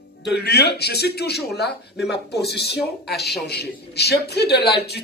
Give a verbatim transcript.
de lieu, je suis toujours là, mais ma position a changé. Je pris de l'altitude.